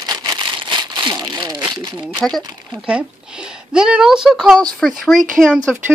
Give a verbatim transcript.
Come on, there's a seasoning packet. Okay. Then it also calls for three cans of